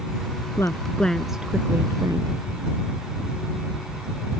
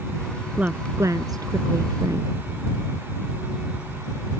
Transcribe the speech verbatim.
Fluff glanced quickly at Flynn.